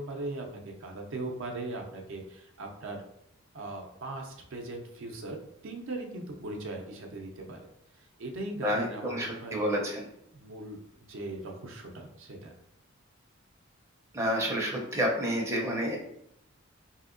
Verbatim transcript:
পারে, আপনাকে কাঁদাতেও পারে, আপনাকে আপনার আ পাস্ট, প্রেজেন্ট, ফিউচার তিন টারই কিন্তু পরিচয় একই সাথে দিতে পারে। এটাই গানের একদম আমার মনে সত্যি হয় বলেছেন। মূল যে রহস্যটা সেটা। না আসলে সত্যি আপনি যে মানে